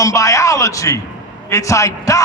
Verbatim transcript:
biology. It's idolatry.